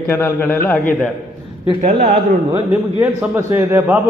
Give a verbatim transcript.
ಕೆನಾಲ್ಗಳೆಲ್ಲ ಆಗಿದೆ. ಇಷ್ಟೆಲ್ಲ ಆದ್ರೂ ನಿಮಗೇನು ಸಮಸ್ಯೆ ಇದೆ? ಬಾಬು